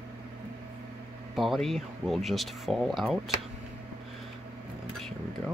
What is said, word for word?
body will just fall out. And here we go.